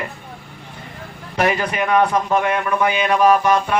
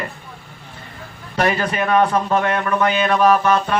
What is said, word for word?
तैजसेना संभवे मृण्मये नवा पात्र